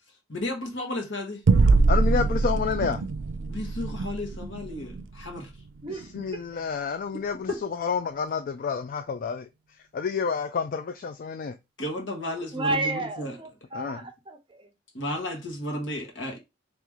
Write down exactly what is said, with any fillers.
Minneapolis ما أملس هذه. أنا Minneapolis أو منين يا؟ بيسوق حوالي صومالي حمر. بسم الله أنا Minneapolis سوق حوالي نقانا دبراد محاكل ده هذه. هذه contradiction سوينه. قبلنا مع الاسم. آه. مع الله تسمرني.